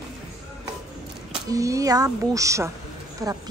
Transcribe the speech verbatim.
E a bucha para